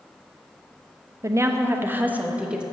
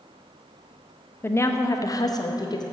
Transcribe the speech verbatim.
But now he'll have to hustle if he gets